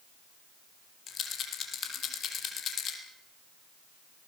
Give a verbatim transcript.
(no speech)